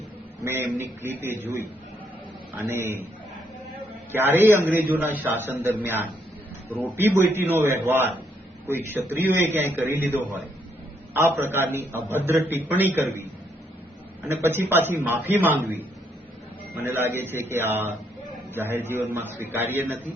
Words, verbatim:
મેં એમની ક્લિપ એ જોઈ અને ક્યારેય અંગ્રેજોના શાસન દરમિયાન રોટી બોયટીનો વ્યવહાર કોઈ ક્ષત્રિયોએ ક્યાંય કરી લીધો હોય આ પ્રકારની અભદ્ર ટિપ્પણી કરવી અને પછી પાછી માફી માંગવી મને લાગે છે કે આ જાહેર જીવનમાં સ્વીકાર્ય નથી.